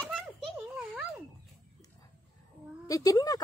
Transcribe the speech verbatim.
Trái chín đó